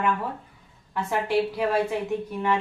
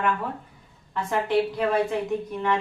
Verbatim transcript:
आहोत. असा टेप ठेवायचा इथे किनारी